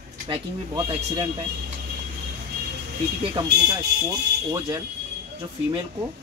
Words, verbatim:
Packing भी बहुत excellent है। टीटीके कंपनी का स्कोर ओ जेल जो फीमेल को